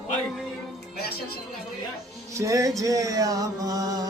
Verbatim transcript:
সে যে আমার